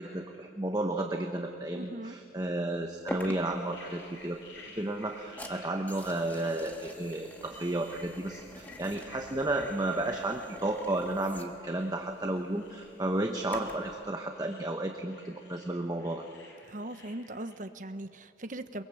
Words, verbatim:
جدًا، كنت باحب موضوع اللغات ده جدًا في أيام اهم. آآ الثانوية العامة والحاجات دي وكده، كنت باحب إن أنا أتعلّم لغة آآ إضافية والحاجات دي، بس يعني حاسس إن أنا ما بقاش عندي طاقة إن أنا أعمل الكلام ده حتى لو اليوم ما بقيتش أعرف أنهي فترة حتى أنهي أوقات اللي ممكن تبقى مناسبة للموضوع ده. آه، فهمت قصدك، يعني فكرة كم